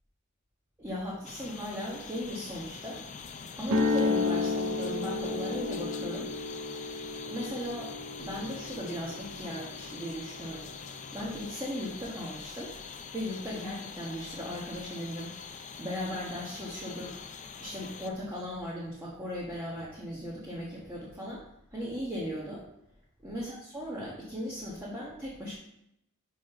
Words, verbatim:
Ya haklısın, hala genciz sonuçta. Ama güzel üniversite okuyorum. Ben konulara öyle bakıyorum. Mesela bende şu da biraz ihtiyaç diye düşünüyorum. Ben ilk sene yurtta kalmıştım. Ve yurtta gerçekten bir sürü arkadaşım edindim. Beraber ders çalışıyorduk. İşte ortak alan vardı, mutfak. Orayı beraber temizliyorduk, yemek yapıyorduk falan. Hani iyi geliyordu. Mesela sonra ikinci sınıfta ben tek başıma